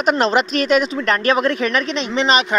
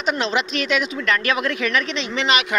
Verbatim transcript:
आता नवरात्री येत आहे तर तुम्ही दांडिया वगैरे खेळणार की नाही? मी नाही